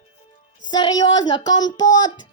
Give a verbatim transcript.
Серйозно, компот?